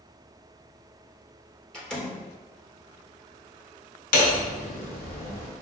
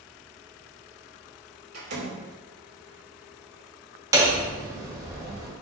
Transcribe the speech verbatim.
(no speech)